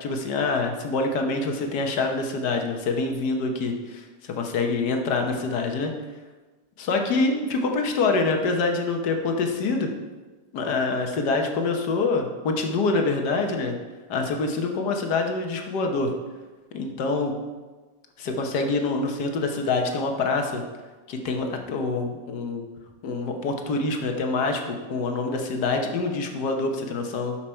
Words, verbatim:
Tipo assim, ah, simbolicamente você tem a chave da cidade, né? Você é bem-vindo aqui. Você consegue entrar na cidade, né? Só que ficou pra história, né? Apesar de não ter acontecido, a cidade começou, continua, na verdade, né? A ser conhecida como a cidade do disco voador. Então, você consegue ir no, no centro da cidade, tem uma praça que tem um, um, um ponto turístico, né, temático, com o nome da cidade e um disco voador, pra você ter noção.